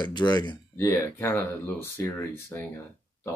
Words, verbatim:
Dragon. Yeah, kind of a little series thing. I